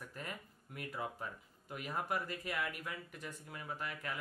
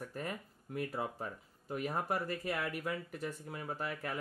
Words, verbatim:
सकते हैं मी ड्रॉप पर। तो यहाँ पर देखिए ऐड इवेंट, जैसे कि मैंने बताया